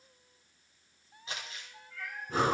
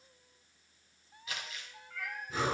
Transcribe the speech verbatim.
(no speech)